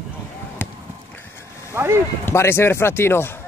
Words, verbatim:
Vai! Va a ricevere Frattino.